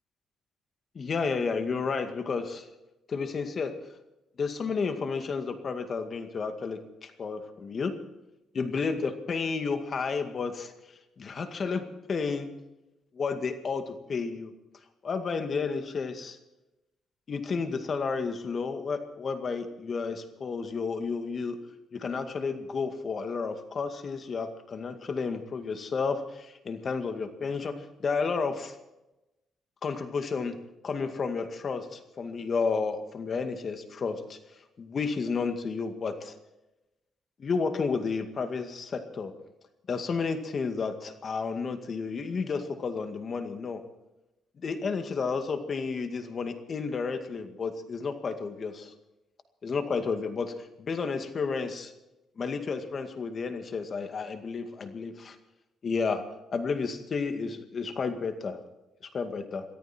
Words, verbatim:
Yeah, yeah, yeah, you're right. Because to be sincere, there's so many informations the private are going to actually keep away from you. You believe they're paying you high, but they're actually paying what they ought to pay you. Whereby in the N H S, you think the salary is low, where, whereby you are exposed, you you you you can actually go for a lot of courses. You ac- can actually improve yourself in terms of your pension. There are a lot of contribution coming from your trust, from your from your N H S trust, which is known to you, but you working with the private sector, there's so many things that are unknown to you. You, you just focus on the money. No, the N H S are also paying you this money indirectly, but it's not quite obvious. It's not quite obvious. But based on experience, my little experience with the N H S, I, I, I believe, I believe, yeah, I believe it's still is is quite better. It's quite better.